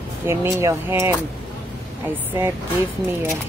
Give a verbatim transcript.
Give me your hand. I said, give me your